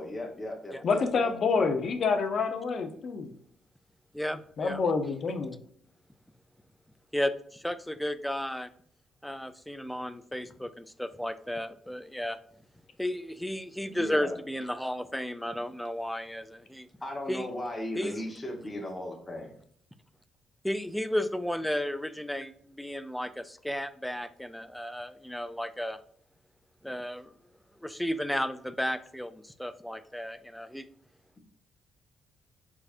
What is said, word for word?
Yep, yep, yep. Look at that boy. He got it right away, too. Yeah. That yeah. boy's a genius. Yeah, Chuck's a good guy. Uh, I've seen him on Facebook and stuff like that. But, yeah, he he, he deserves yeah. to be in the Hall of Fame. I don't know why he isn't. He, I don't he, know why either. He should be in the Hall of Fame. He he was the one that originated being like a scat back and, a, a you know, like a uh, receiving out of the backfield and stuff like that. You know, he